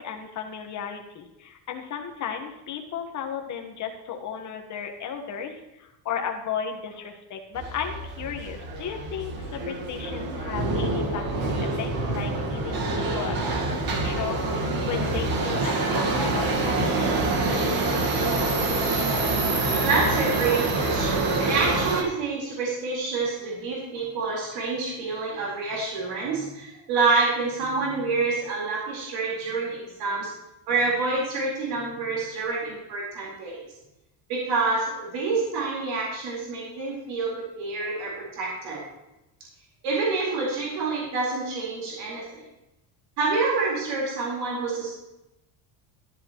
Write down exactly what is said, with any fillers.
and familiarity. And sometimes people follow them just to honor their elders or avoid disrespect. But I'm curious, do you think superstitions have any positive effects like giving people a sense of control when they feel unsafe? That's a great question. I actually think superstitions to give people a strange feeling of reassurance, like when someone wears a lucky shirt during exams or avoids certain numbers during important days. Because these tiny actions make them feel prepared or protected, even if logically it doesn't change anything. Have you ever observed someone who's